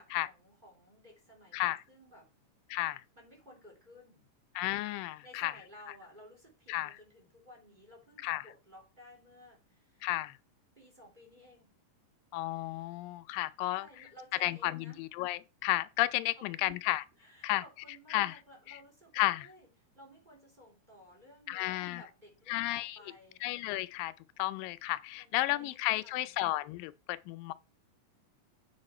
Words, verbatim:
ค่ขะ อง ของเด็กสมัยคเนี้่ะ ย ซึ่งแบบค่ะ มันไม่ควรเกิดขึ้น อา คในส่ะ มัยเราอะ เรารู้สึกผิๆ คด่มาะ จนถึงทุกวันนี้ เราเพิ่งคจะ่ปละ ดล็อกได้เมื่อ ค่ะ ปี สอง ปีนี้เอง อ๋อ ค่ะ ก็ใช่ เรา แสดGen งความยินดนะ ีด้วย ค่ะ ก็ Gen X เหมขอบือคนุณ กันค่ะ ค่ะ ขอบคุณมค่ะ าก เรา เรารู้สึกวค่า ่เฮะ ้ย เราไม่ควรจะส่งต่อเรื่องอนี้า ให้กับเด็กรใชุ่น ่ ต่อไป ใช่เลยค่ะ ถูกต้องเลยค่ะ มัน แล้ว แล้มันไวมมี่ใครช่วยสอน หรือเปิดมุม ม